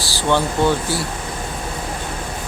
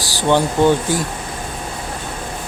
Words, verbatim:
one forty.